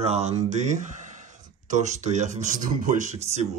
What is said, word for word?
Ранды. То, что я жду больше всего.